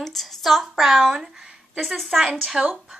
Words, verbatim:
soft brown. This is Satin Taupe.